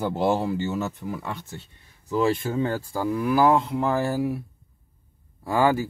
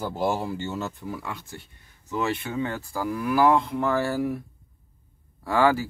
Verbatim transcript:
Verbrauch um die hundertfünfundachtzig. So, ich filme jetzt dann nochmal hin. Ja, die